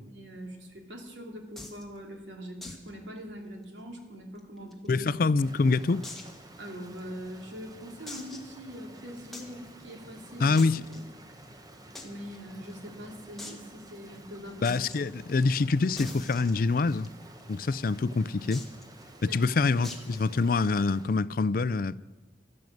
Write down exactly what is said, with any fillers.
Et euh, je suis pas sûre de pouvoir euh, le faire. Je connais pas les ingrédients, je connais pas comment. Vous pouvez faire quoi comme gâteau? Alors, euh, je pensais à un petit euh, pâtissier qui est facile. Ah oui. Mais euh, je sais pas si, si c'est faisable. Bah, ce qui est, la difficulté, c'est qu'il faut faire une génoise. Donc ça, c'est un peu compliqué. Mais tu peux faire éventuellement un, un, comme un crumble.